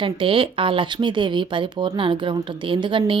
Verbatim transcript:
ఏంటంటే ఆ లక్ష్మీదేవి పరిపూర్ణ అనుగ్రహం ఉంటుంది. ఎందుకని